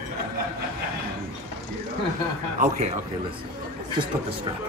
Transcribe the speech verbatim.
Okay, okay, listen. Just put the strap on.